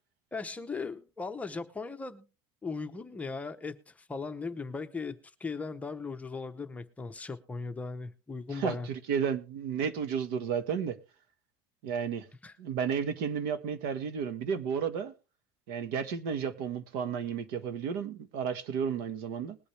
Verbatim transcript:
Ya şimdi valla Japonya'da uygun ya et falan ne bileyim belki Türkiye'den daha bile ucuz olabilir McDonald's Japonya'da hani uygun baya. Türkiye'de net ucuzdur zaten de. Yani ben evde kendim yapmayı tercih ediyorum. Bir de bu arada yani gerçekten Japon mutfağından yemek yapabiliyorum. Araştırıyorum da aynı zamanda.